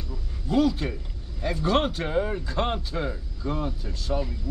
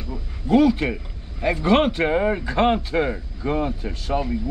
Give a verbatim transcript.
Gunter. É Gunter, Gunter, Gunter. Salve, Gunter.